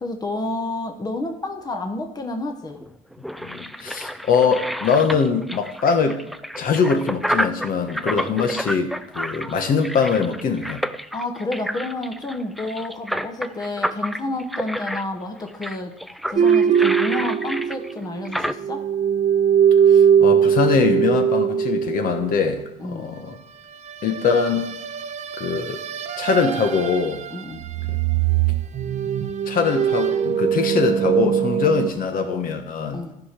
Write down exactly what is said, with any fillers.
그래서 너, 너는 빵 잘 안 먹기는 하지? 어, 나는 막 빵을 자주 그렇게 먹진 않지만 그래도 한 번씩 그 맛있는 빵을 먹기는 해. 아, 그래? 나 그러면 좀 너가 먹었을 때 괜찮았던 데나 뭐 하여튼 그 부산에서 좀 유명한 빵집 좀 알려줄 수 있어? 어, 부산에 유명한 빵집이 되게 많은데 응, 어, 일단 그 차를 타고 응, 그 차를 타고 그 택시를 타고 송정을 지나다 보면 응.